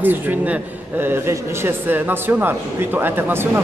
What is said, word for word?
C'est une euh, richesse nationale, plutôt internationale.